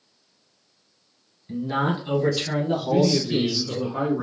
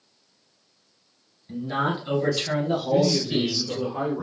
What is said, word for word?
Not overturn the whole scheme to